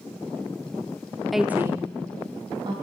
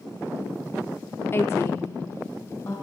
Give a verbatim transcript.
eighteen.